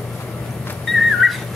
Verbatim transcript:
(no speech)